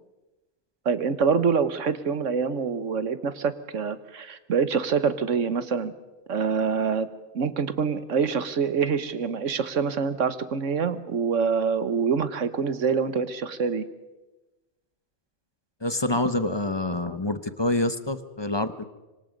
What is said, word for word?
طيب انت برضو لو صحيت في يوم من الايام ولقيت نفسك آه، بقيت شخصية كرتونية مثلا، آه، ممكن تكون اي شخصية، ايه الش- يعني ايه الشخصية مثلا انت عاوز تكون هي و... ويومك هيكون ازاي لو انت بقيت الشخصية دي؟ يا اسطى انا عاوز ابقى مordecai يا اسطى في العرض